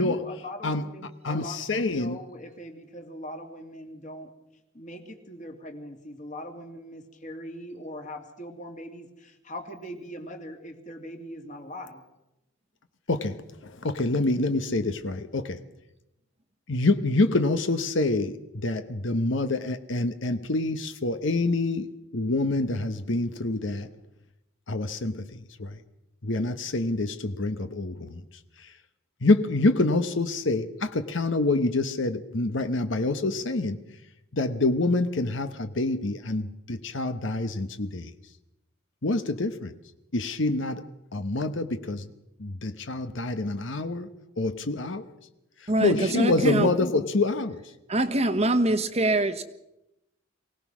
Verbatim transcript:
No, a lot of I'm women, a I'm lot of women saying go, F A, because a lot of women don't make it through their pregnancies. A lot of women miscarry or have stillborn babies. How could they be a mother if their baby is not alive? okay, okay, let me let me say this right. Okay. You you can also say that the mother and and, and please, for any woman that has been through that, our sympathies, right? We are not saying this to bring up old wounds. You you can also say, I could counter what you just said right now by also saying that the woman can have her baby and the child dies in two days. What's the difference? Is she not a mother because the child died in an hour or two hours? No, Right, because she I was a count, mother for two hours. I count my miscarriage